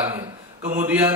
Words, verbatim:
Kemudian